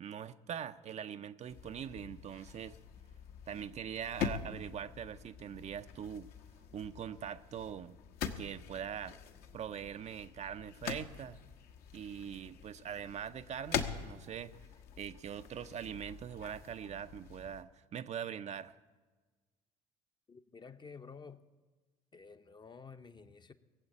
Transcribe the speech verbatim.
no está el alimento disponible. Entonces también quería averiguarte a ver si tendrías tú un contacto que pueda proveerme carne fresca, y pues además de carne, no sé, eh, qué otros alimentos de buena calidad me pueda, me pueda brindar. Mira que, bro, eh, no, en mis inicios